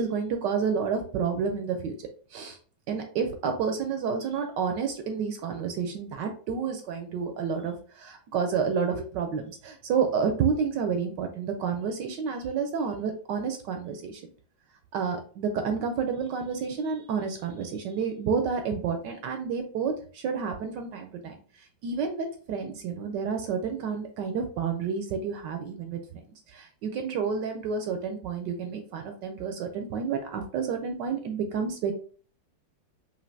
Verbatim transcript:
is going to cause a lot of problem in the future. And if a person is also not honest in these conversations, that too is going to a lot of cause a, lot of problems. So uh, two things are very important: the conversation as well as the on- honest conversation. Uh, the co- uncomfortable conversation and honest conversation, they both are important, and they both should happen from time to time. Even with friends, you know, there are certain kind, kind of boundaries that you have even with friends. You can troll them to a certain point, you can make fun of them to a certain point, but after a certain point it becomes very